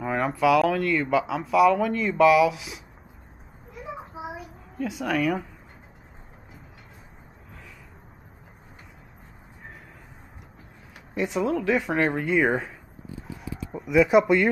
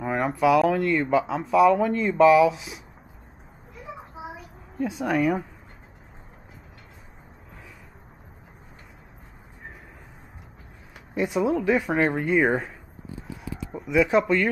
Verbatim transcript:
All right, I'm following you, but I'm following you, boss. You're not following me. Yes, I am. It's a little different every year. The couple years